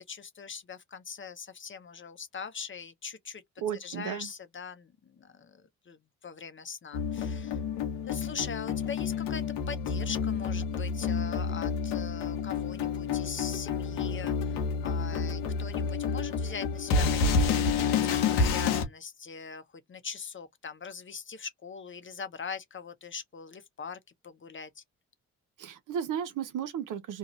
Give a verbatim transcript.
ты чувствуешь себя в конце совсем уже уставшей, чуть-чуть Очень, да. подзаряжаешься, да, н э, во время сна. Э, слушай, а у тебя есть какая-то поддержка, может быть, э, от, э, кого-нибудь из семьи? А, и кто-нибудь может взять на себя какие-нибудь обязанности хоть на часок, там, развезти в школу или забрать кого-то из школы, или в парке погулять? Ну, ты знаешь, мы с мужем только живем